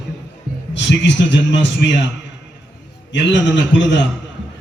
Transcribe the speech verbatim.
ಶ್ರೀಕೃಷ್ಣ ಜನ್ಮಾಷ್ಟಮಿಯ ಎಲ್ಲ ನನ್ನ ಕುಲದ